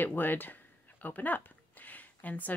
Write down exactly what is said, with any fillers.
it would open up. And so